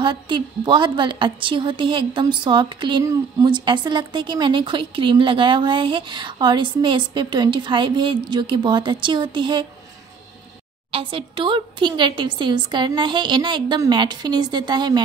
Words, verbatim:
बहुत ही बहुत अच्छी होती है, एकदम सॉफ्ट क्लीन। मुझे ऐसा लगता है कि मैंने कोई क्रीम लगाया हुआ है। और इसमें S P F twenty five है जो कि बहुत अच्छी होती है। ऐसे टू फिंगर टिप से यूज़ करना है, ये ना एकदम मैट फिनिश देता है।